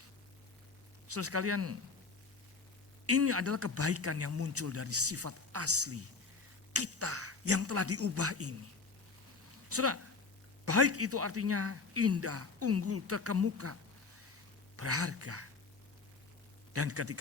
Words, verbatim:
Saudara sekalian, ini adalah kebaikan yang muncul dari sifat asli kita yang telah diubah ini. Saudara, baik itu artinya indah, unggul, terkemuka, berharga. Dan ketika